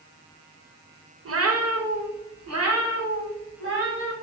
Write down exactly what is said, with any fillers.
(no speech)